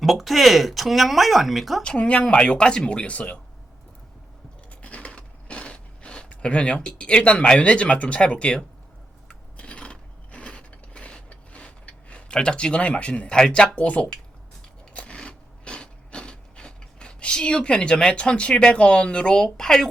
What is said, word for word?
먹태 청량마요 아닙니까? 청량마요까진 모르겠어요. 잠시만요. 일단 마요네즈 맛 좀 찾아볼게요. 달짝지근하니 맛있네. 달짝고소. 씨유 편의점에 천칠백 원으로 팔고